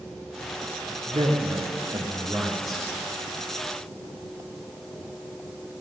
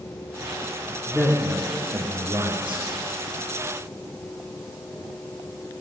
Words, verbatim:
gentle and relaxed.